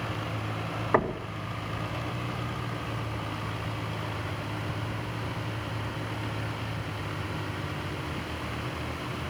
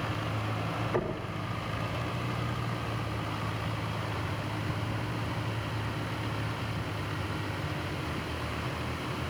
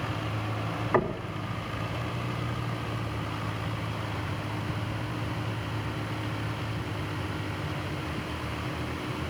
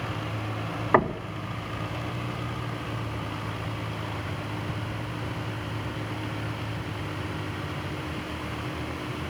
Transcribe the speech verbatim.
(no speech)